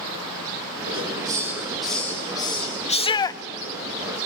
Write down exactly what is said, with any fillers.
Shit!